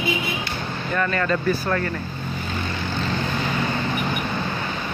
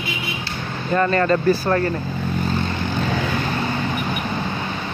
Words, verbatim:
Ya nih ada bis lagi nih.